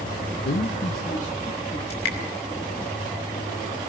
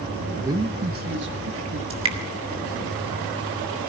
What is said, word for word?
Bin ich nicht so stupid?